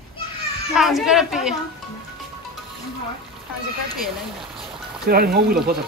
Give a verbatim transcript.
看这个别，看这个别人的。这还是我为了活着。